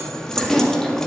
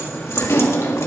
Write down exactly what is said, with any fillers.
(no speech)